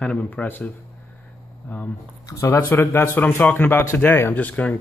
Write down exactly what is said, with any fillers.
kind of impressive. Um, so that's what it, that's what I'm talking about today. I'm just going